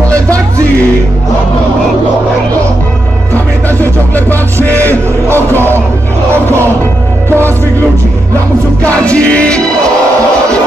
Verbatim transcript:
Le taxi, oko, oko, oko. Pamiętaj, że ciągle patrzy, oko, oko. Koła swych ludzi, lamusów gadzi.